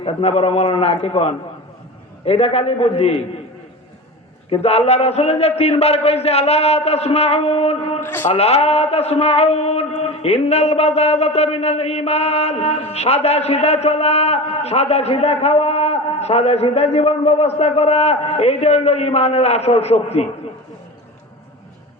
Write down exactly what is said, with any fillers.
এতনা বড় মৌলানা কি কোন এটা খালি বুঝি কিন্তু আল্লাহ রাসূল যে তিনবার কইছে আলা তাসমাউন আলা তাসমাউন ইন্নাল বাযাযাতা মিনাল ঈমান সাদা সিধা চলা সাদা সিধা খাওয়া সাদা সিধা জীবন ব্যবস্থা করা এইটা হলো ঈমানের আসল শক্তি